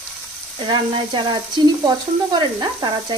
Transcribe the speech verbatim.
রান্নায় যারা চিনি পছন্দ করেন না তারা